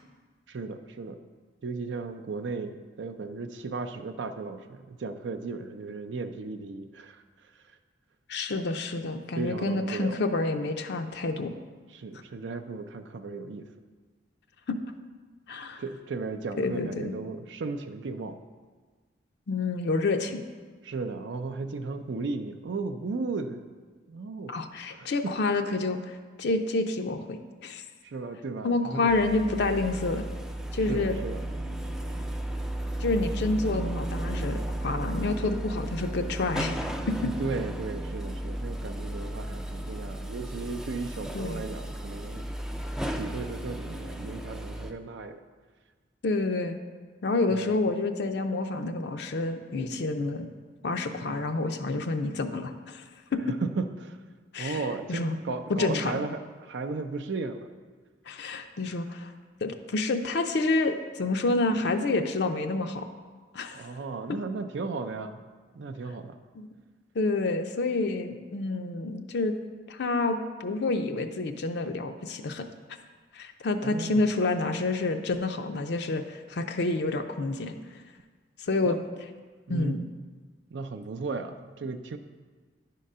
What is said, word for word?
是的，是的，尤其像国内得有百分之七八十的大学老师讲课基本上就是念 P P T，是的，是的，感非觉跟那看常的无聊。课本儿也没差太多。是，甚至还不如看课本有意思。这这边讲对课感觉对对，都声情并茂。嗯，有热情。是的，然后还经常鼓励你，哦，good，哦，哦，这夸的可就这这题我会，是吧？对吧？他们夸人就不带吝啬的，就是的，是是的，就是你真做的好，当然是夸了；你要做的不好，他说 good try。对对，是的，是的，这种感觉文化还是很不一样的。尤其对于小朋友来讲，可能体会的更明显，可能更大一点。对对对，然后有的时候我就是在家模仿那个老师语气的那个夸是夸，然后我小孩就说你怎么了？哦，就说这搞搞不正常。得孩子还孩子还不适应了。就说呃不是他其实怎么说呢？孩子也知道没那么好。哦，那那挺好的呀，那挺好的。对对对，所以嗯，就是他不会以为自己真的了不起的很，他他听得出来哪些是真的好，哪些是还可以有点儿空间。所以我那嗯。嗯，那很不错呀，这个听